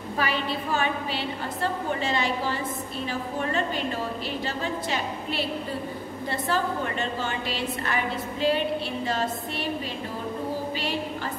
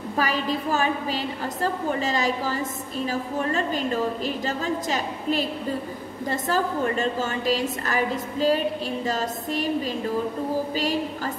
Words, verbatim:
By default, when a subfolder icons in a folder window is double-clicked, the subfolder contents are displayed in the same window. To open a